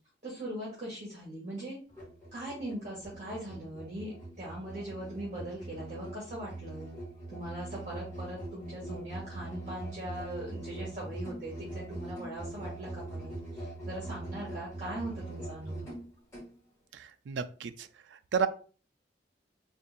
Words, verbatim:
तर सुरुवात कशी झाली? म्हणजे काय नेमकं असं काय झालं आणि त्यामध्ये जेव्हा तुम्ही बदल केला तेव्हा कसं वाटलं? तुम्हाला असं परत-परत तुमच्या जुन्या खानपानच्या जे, जे सवयी होते तिथे तुम्हाला वळावसं वाटलं का परत? जरा सांगणार का? काय होता तुमचा अनुभव? नक्कीच. तर